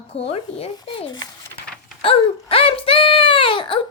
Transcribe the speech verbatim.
Record your thing. Oh, I'm staying! Oh.